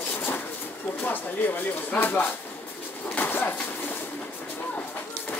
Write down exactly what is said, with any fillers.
Вот паста, лево, лево. Назад.